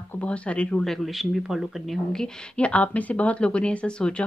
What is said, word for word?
आपको बहुत सारे रूल रेगुलेशन भी फॉलो करने होंगे, या आप में से बहुत लोगों ने ऐसा सोचा